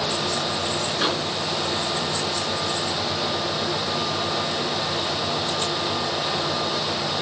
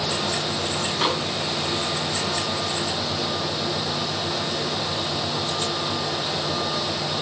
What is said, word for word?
(no speech)